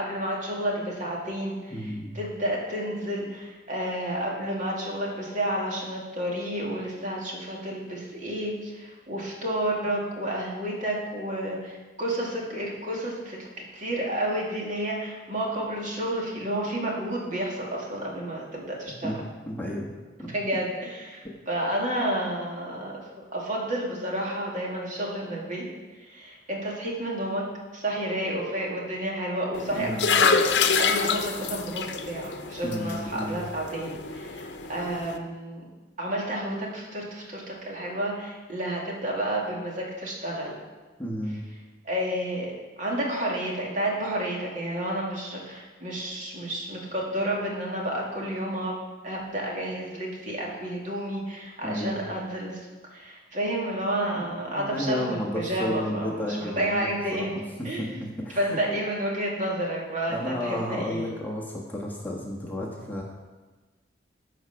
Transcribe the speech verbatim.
قبل ميعاد شغلك بساعتين، تبدأ تنزل آه، قبل ميعاد شغلك بساعة عشان الطريق، ولسه هتشوف هتلبس ايه، وفطارك وقهوتك وقصصك القصص الكتير قوي دي اللي هي ما قبل الشغل، في اللي هو في مجهود بيحصل اصلا قبل ما تبدأ تشتغل ايوه بجد. فانا افضل بصراحة دايما الشغل من البيت. انت صحيت من نومك صاحي رايق وفايق والدنيا حلوة وصاحي قبل الشغل، انا بخلص مثلا بنص ساعة مش لازم اصحى قبلها ساعتين. آم، عملت قهوتك، فطرت فطورتك الحلوة اللي هتبدأ بقى بمزاج تشتغل. مم. آه، عندك حريتك، انت قاعد بحريتك. يعني لو انا مش مش مش متقدرة بان انا بقى كل يوم هب- هبدأ اجهز لبسي اكوي هدومي علشان مم. انزل الس- فاهم اللي هو انا قاعدة بشتغل ايوه، من نضف البيجامة شغل من البيت، فمش ايوه محتاجة حاجة بالظبط. تاني. فانت ايه من وجهة نظرك بقى، انا انت تحب هقول لك ايه؟ اه بس اضطر استأذن دلوقتي.